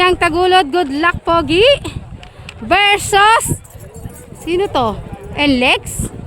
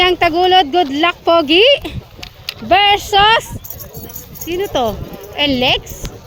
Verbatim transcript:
Ang Tagulod, good luck Pogi versus sino to? N Lex?